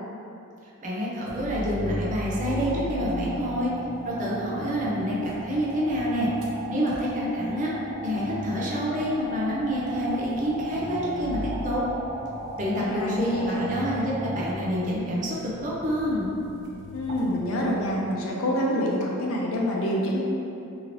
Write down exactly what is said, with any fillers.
Bạn hãy thử là dừng lại vài giây đi trước khi mà phản hồi, rồi tự hỏi á là mình đang cảm thấy như thế nào nè. Nếu mà thấy căng thẳng á, thì hãy hít thở sâu đi hoặc là lắng nghe thêm cái ý kiến khác á trước khi mà tiếp tục. Luyện tập thường xuyên như vậy đó sẽ giúp cho bạn là điều chỉnh cảm xúc được tốt hơn. Ừm, mình nhớ rồi nha, mình sẽ cố gắng luyện tập cái này để mà điều chỉnh